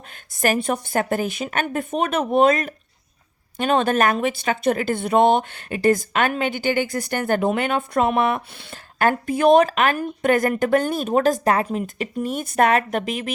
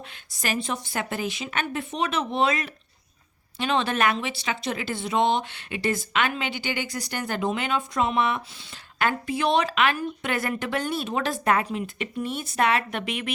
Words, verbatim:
sense of separation. And before the world, you know, the language structure, it is raw, it is unmediated existence, the domain of trauma, and pure unpresentable need. What does that mean? It needs that the baby